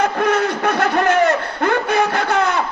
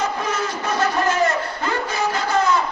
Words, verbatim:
police প্রশাসনে লুকিয়ে থাকা